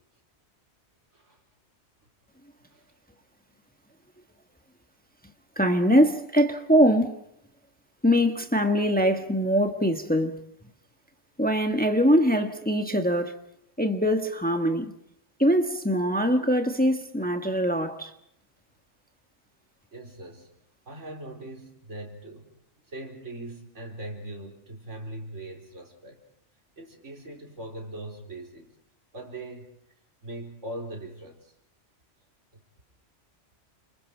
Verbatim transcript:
Kindness at home makes family life more peaceful. When everyone helps each other, it builds harmony. Even small courtesies matter a lot. Yes, yes. I have noticed that too. Saying please and thank you to family creates respect. It's easy to forget those basics, but they make all the difference.